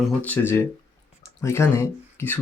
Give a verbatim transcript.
হচ্ছে যে এখানে কিছু